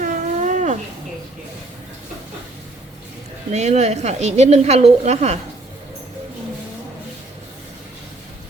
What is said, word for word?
นี่เลยค่ะอีกนิดนึงทะลุแล้วค่ะ